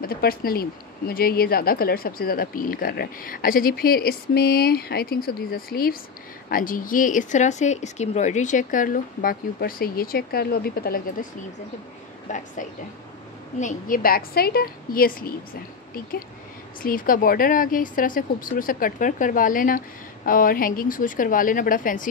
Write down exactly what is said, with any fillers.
मतलब पर्सनली मुझे ये ज़्यादा कलर सबसे ज़्यादा अपील कर रहा है। अच्छा जी, फिर इसमें I think so these are sleeves. हाँ जी, ये इस तरह से इसकी एम्ब्रॉयडरी चेक कर लो, बाकी ऊपर से ये चेक कर लो, अभी पता लग जाता है स्लीव्स हैं कि बैक साइड है। नहीं, ये बैक साइड है, ये स्लीव्स है। ठीक है, स्लीव का बॉर्डर आ गया, इस तरह से खूबसूरत सा कटवर्क करवा लेना और हैंगिंग सूच करवा लेना, बड़ा फैंसी